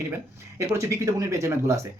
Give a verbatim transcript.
নেবেন। এরপর হচ্ছে বিকৃত গুণের যে ম্যাথগুলো আছে